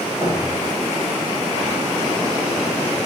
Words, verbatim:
(no speech)